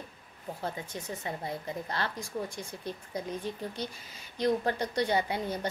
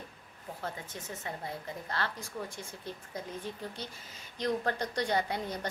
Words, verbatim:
बहुत अच्छे से सर्वाइव करेगा। आप इसको अच्छे से फिक्स कर लीजिए, क्योंकि ये ऊपर तक तो जाता नहीं है, बस